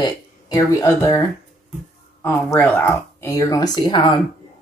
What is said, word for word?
every other um, rail out. And you're going to see how I'm